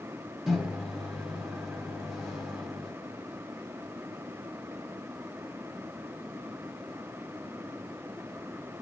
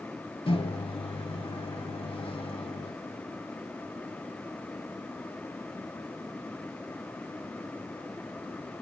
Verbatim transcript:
(no speech)